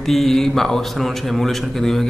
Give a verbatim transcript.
টি বা অবস্থান অনুসারে মৌলের সারকে দুই ভাগে